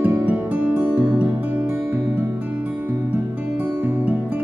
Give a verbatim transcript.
(no speech)